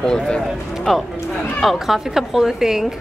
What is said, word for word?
Holder thing. Oh, oh, coffee cup holder thing.